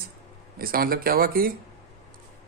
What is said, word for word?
इसका मतलब क्या हुआ कि